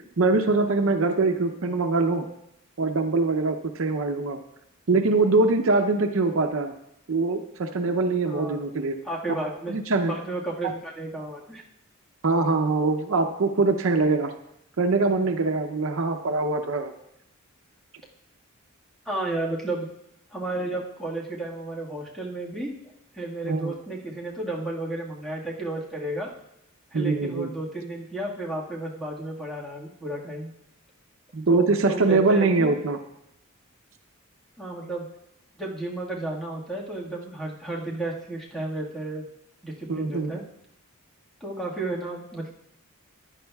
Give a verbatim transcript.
मैं भी सोच रहा था कि मैं घर पे इक्विपमेंट मंगा लूँ और डंबल वगैरह कुछ ट्रेन मार लूँगा, लेकिन वो दो दिन चार दिन तक ही हो पाता है, वो सस्टेनेबल नहीं है बहुत हाँ, दिनों के लिए। आपके बाद में अच्छा नहीं। बाद में कपड़े सुखाने का काम आते हैं। हाँ हाँ हाँ, वो आपको खुद अच्छा नहीं लगेगा, करने का मन नहीं करेगा, बोला हाँ पड़ा हुआ तो है। हाँ यार, मतलब हमारे जब कॉलेज के टाइम हमारे हॉस्टल में भी फिर मेरे हम्म, दोस्त ने किसी ने तो डंबल वगैरह मंगाया था कि रोज करेगा। लेकिन वो हम्म, दो तीन दिन किया, फिर वहाँ पे बस बाजू में पड़ा रहा पूरा टाइम। तो वो तो चीज़ लोग कहते सस्टेनेबल हैं नहीं है कि उतना। हाँ मतलब जब जिम अगर जाना होता है तो एकदम हर हर दिन का फिक्स टाइम रहता है, हम्म, डिसिप्लिन रहता हम्म। है। तो काफ़ी है ना, मतलब